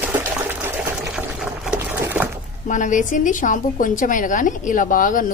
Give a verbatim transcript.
మనం వేసింది షాంపూ కొంచెమైనా కానీ ఇలా బాగా